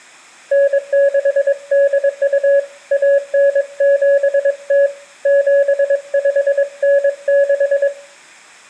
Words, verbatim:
(no speech)